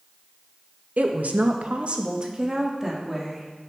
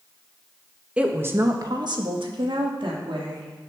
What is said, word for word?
It was not possible to get out that way.